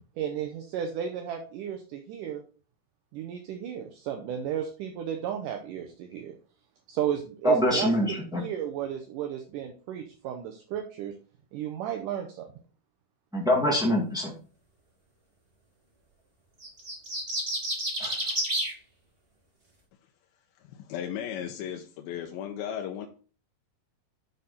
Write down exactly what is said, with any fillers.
And it says, they that have ears to hear, you need to hear something. And there's people that don't have ears to hear. So it's, it's best to hear what is what is being preached from the scriptures. And you might learn something. God bless you, Minister. Amen. It says, for there is one God and one